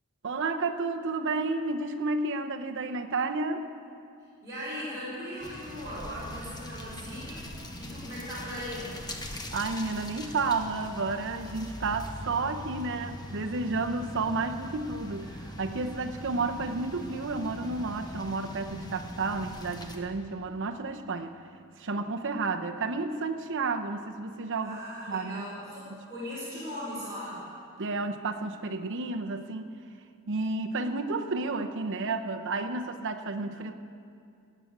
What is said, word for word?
Olá, Catu, tudo bem? Me diz como é que anda a vida aí na Itália? E aí, tranquilo? Pô, agora com esse calorzinho, e como é que tá por aí? Ai, menina, nem fala. Agora a gente tá só aqui, né? Desejando o sol mais do que tudo. Aqui a cidade que eu moro faz muito frio. Eu moro no norte, eu moro perto de capital, em cidade grande. Eu moro no norte da Espanha. Se chama Ponferrada. É o caminho de Santiago. Não sei se você já ouviu Ah, falar, né? legal. Só conheço de nome só. É onde passam os peregrinos, assim. E faz muito frio aqui, neva. Aí na sua cidade faz muito frio?